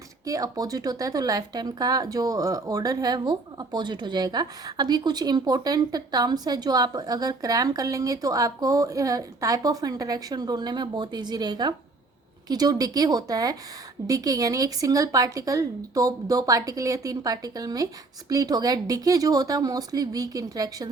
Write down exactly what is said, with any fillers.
के अपोजिट होता है तो लाइफ टाइम का जो ऑर्डर है वो अपोजिट हो जाएगा। अब ये कुछ इंपॉर्टेंट टर्म्स है जो आप अगर क्रैम कर लेंगे तो आपको टाइप ऑफ इंटरेक्शन ढूंढने में बहुत ईजी रहेगा। कि जो डिके होता है, डिके यानी एक सिंगल पार्टिकल दो दो पार्टिकल या तीन पार्टिकल में स्प्लिट हो गया। डिके जो होता है मोस्टली वीक इंटरेक्शन